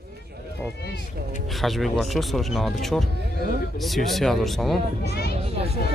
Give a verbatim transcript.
Xo'p. Hajbek bachcho so'rashni oldi chor. سی و سه هزار سوم.